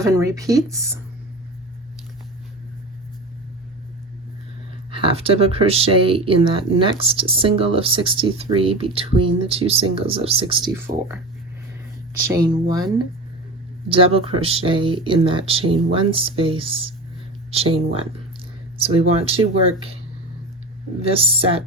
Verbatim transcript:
seven repeats, half double crochet in that next single of sixty-three between the two singles of sixty-four, chain one, double crochet in that chain one space, chain one. So we want to work this set